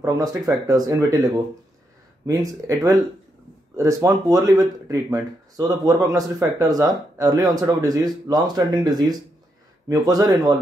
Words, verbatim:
prognostic factors in vitiligo means it will respond poorly with treatment. So the poor prognostic factors are early onset of disease, long-standing disease, mucosal involvement,